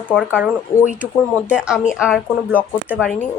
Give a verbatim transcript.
পর, কারণ ওইটুকুর মধ্যে আমি আর কোনো ব্লগ করতে পারিনি।